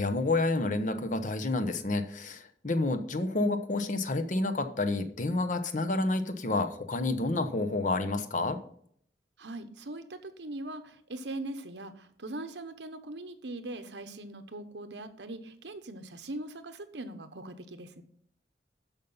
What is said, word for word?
山小屋への連絡が大事なんですね。でも、情報が更新されていなかったり、電話がつながらないときは、他にどんな方法がありますか？はい、そういった時には エスエヌエス や登山者向けのコミュニティで最新の投稿であったり現地の写真を探すっていうのが効果的です。